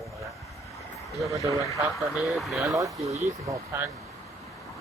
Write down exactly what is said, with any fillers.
เพื่อมาดูกันครับตอนนี้เหลือรถอยู่ยี่สิบหกคัน